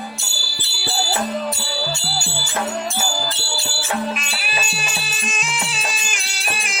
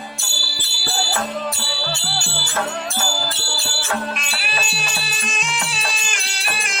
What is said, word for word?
Oh,